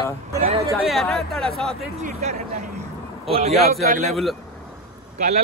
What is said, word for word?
ਤੁਹਾਡਾ ਸੌ ਤਿੰਨ ਸੀਟਰ ਹੈ ਨਹੀਂ ਉਹ ਯਾਰ ਸੇ ਅਗਲੇ